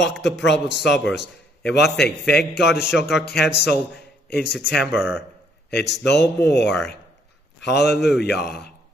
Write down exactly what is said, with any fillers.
fuck the problem solvers. And one thing, thank God the show got cancelled in September. It's no more. Hallelujah.